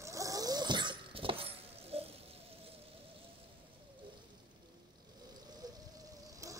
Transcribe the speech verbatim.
(no speech)